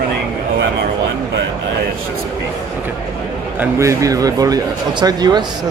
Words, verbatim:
Running O M R one, but uh, it's just a peak. Okay. And will it be available outside the U S?